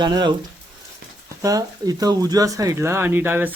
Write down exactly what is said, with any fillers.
जाणार आहोत. आता इथं उजव्या साईडला आणि डाव्या